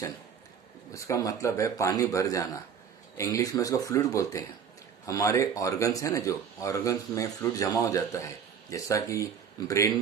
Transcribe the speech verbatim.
उसका मतलब है पानी भर जाना, इंग्लिश में उसको फ्लूइड बोलते हैं। हमारे ऑर्गन्स है ना, जो ऑर्गन्स में फ्लूइड जमा हो जाता है, जैसा कि ब्रेन